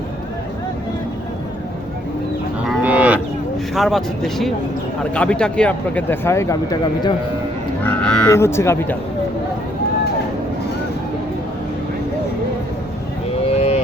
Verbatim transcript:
ষাঁড় বাছুর দেশি। আর গাবিটাকে আপনাকে দেখায়, গাবিটা গাবিটা এই হচ্ছে গাবিটা।